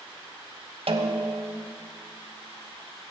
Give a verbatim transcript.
(no speech)